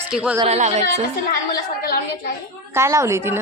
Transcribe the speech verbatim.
Stick वगैरे लावायचं. लहान मुलासारखं लावून घेतलं. काय लावली तिनं?